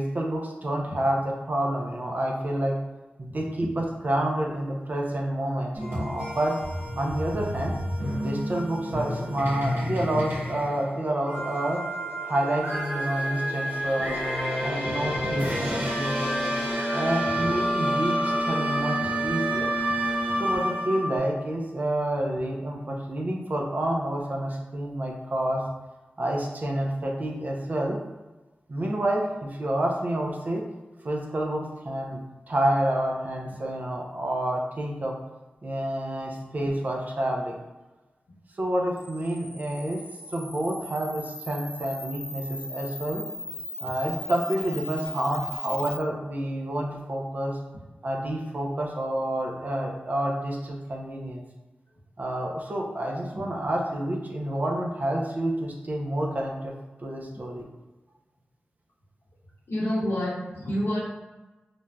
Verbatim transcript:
Physical books don't have that problem, you know. I feel like they keep us grounded in the present moment, you know. But on the other hand, digital books are smart. They allow uh, they allow uh, highlighting, you know, instant search and note taking issues and making deep study much easier. So what I feel like is uh, read, um, but reading for long hours on a screen might cause eye strain and fatigue as well. Meanwhile, if you ask me, I would say physical books can tire our hands, uh, you know, or take up uh, space while traveling. So what I mean is, so both have its strengths and weaknesses as well. Uh, it completely depends on how whether we want to focus, uh, defocus, or uh, or digital convenience. Uh, so I just want to ask you, which environment helps you to stay more connected to the story? You know what? You are